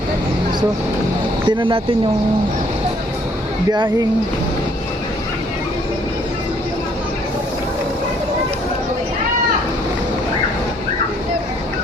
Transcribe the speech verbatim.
So, tingnan natin yung biyaheng